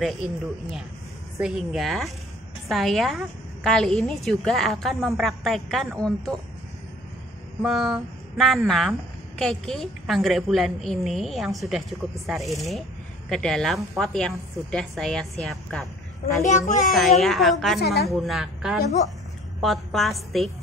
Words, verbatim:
induknya. Sehingga saya kali ini juga akan mempraktekkan untuk menanam keki anggrek bulan ini yang sudah cukup besar ini ke dalam pot yang sudah saya siapkan. Kali ini saya akan menggunakan pot plastik